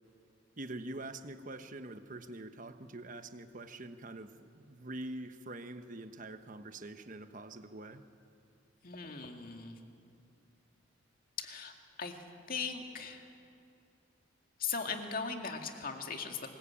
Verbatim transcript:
either you asking a question or the person that you're talking to asking a question kind of reframed the entire conversation in a positive way? Hmm. I think so. I'm going back to conversations that